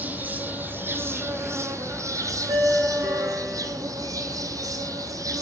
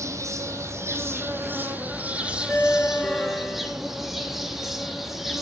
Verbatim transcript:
(no speech)